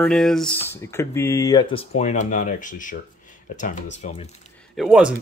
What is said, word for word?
is. It could be at this point. I'm not actually sure at time of this filming. It wasn't.